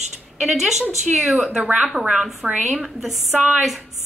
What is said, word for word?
In addition to the wraparound frame, the size